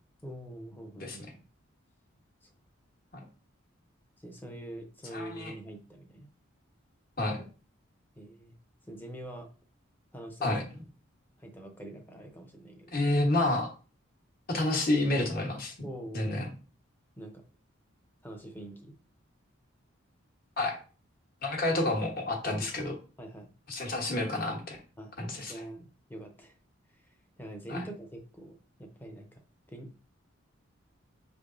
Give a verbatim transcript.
ですね。そういうそういうジムに入ったみたいな。はい。えー、そのジムは楽しそうに入ったばっかりだからあれかもしれないけど。えー、まあ楽しめると思います。全然。なんか楽しい雰囲気。はい。飲み会とかもあったんですけど、はいはい、普通に楽しめるかなみたいな感じですね。よかった。だからゼミとか結構、やっぱりなんか、